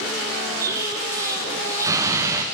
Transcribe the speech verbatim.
(no speech)